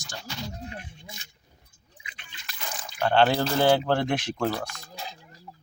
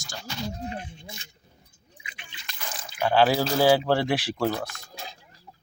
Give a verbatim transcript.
আর আড়াইশো দিলে একবারে দেশি কই মাছ।